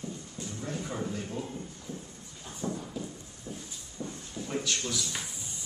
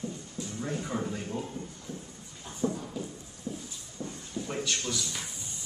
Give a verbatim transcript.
the record label, which was